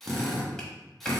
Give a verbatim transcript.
(no speech)